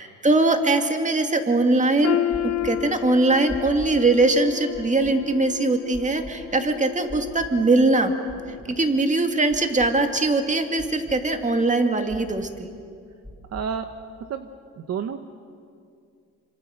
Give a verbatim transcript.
तो ऐसे में जैसे ऑनलाइन कहते हैं ना, online only relationship real intimacy होती है, या फिर कहते हैं उस तक मिलना, क्योंकि मिली हुई फ्रेंडशिप ज़्यादा अच्छी होती है, फिर सिर्फ कहते हैं ऑनलाइन वाली ही दोस्ती। अ, मतलब दोनों